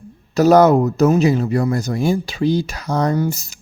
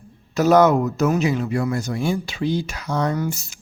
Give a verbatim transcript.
တစ်လားကိုသုံးချိန်လို့ပြောမယ်ဆိုရင်three times